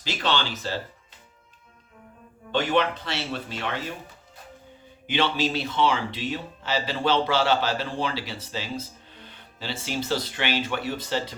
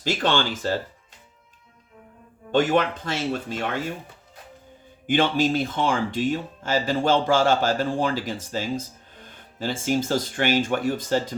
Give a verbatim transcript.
Speak on, he said. Oh, you aren't playing with me, are you? You don't mean me harm, do you? I have been well brought up. I have been warned against things. And it seems so strange what you have said to me.